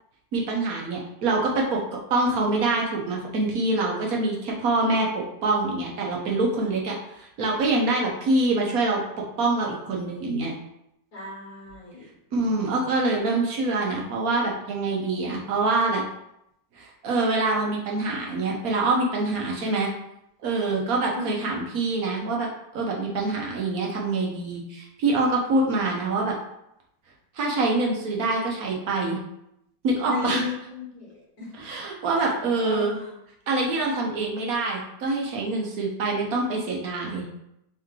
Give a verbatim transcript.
มีปัญหาเนี่ยเราก็ไปปกป้องเขาไม่ได้ถูกไหมเขาเป็นพี่เราก็จะมีแค่พ่อแม่ปกป้องอย่างเงี้ยแต่เราเป็นลูกคนเล็กอะเราก็ยังได้แบบพี่มาช่วยเราปกป้องเราอีกคนหนึ่งอย่างเงี้ยใช่อืมอ้อก็เลยเริ่มเชื่อนะเพราะว่าแบบยังไงดีอะเพราะว่าแบบเออเวลาเรามีปัญหาเนี้ยเวลาอ้อมีปัญหาใช่ไหมเออก็แบบเคยถามพี่นะว่าแบบเออแบบมีปัญหาอย่างเงี้ยทำไงดีพี่อ้อก็พูดมานะว่าแบบถ้าใช้เงินซื้อได้ก็ใช้ไปนึกออกปะ นี่ว่าแบบเออเอออะไรที่เราทำเองไม่ได้ก็ให้ใช้เงินซื้อไปไม่ต้องไปเสียดาย